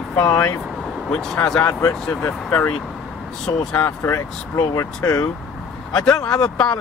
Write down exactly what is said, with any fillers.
five, which has adverts of the very sought after Explorer two. I don't have a balance